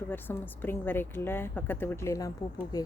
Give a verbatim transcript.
வருஷம் ஸ்ப்ரிங் வரைக்குள்ள பக்கத்து வீட்டிலலாம் பூ பூ